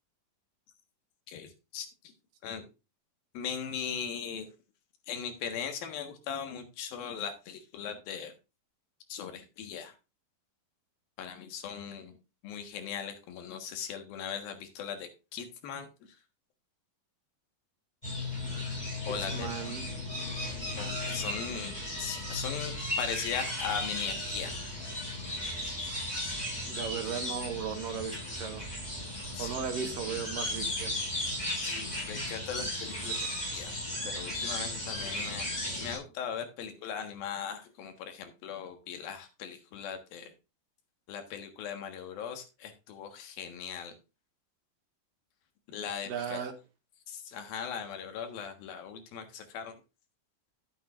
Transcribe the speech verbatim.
Ok. Eh, me- en mi, en mi experiencia me ha gustado mucho las películas de sobre espías. Para mí son muy geniales, como no sé si alguna vez has visto las de Kidman o las de... Hitman. no, son, son parecidas a mini espías. La verdad no, bro, no la había escuchado. O no la he visto, veo más bien. Sí, me encantan las películas de espía, pero últimamente también me, me ha gustado ver películas animadas, como por ejemplo vi las películas de la película de Mario Bros. Estuvo genial. La de Pica- La, ajá, la de Mario Bros, la, la última que sacaron.